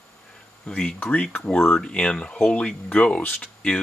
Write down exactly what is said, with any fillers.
The Greek word in Holy Ghost is